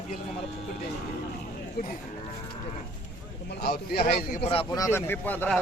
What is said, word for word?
ये तुम्हाला फुकट द्यायची फुकट देते तुम्हाला. आपण आता मी पंधरा